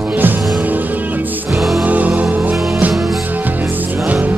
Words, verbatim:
(no speech)